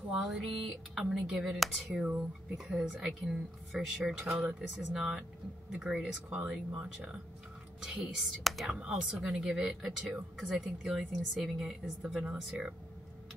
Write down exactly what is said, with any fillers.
Quality, I'm gonna give it a two because I can for sure tell that this is not the greatest quality matcha. Taste, yeah, I'm also gonna give it a two because I think the only thing saving it is the vanilla syrup.